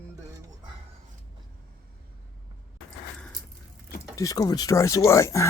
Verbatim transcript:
Discovered straight away.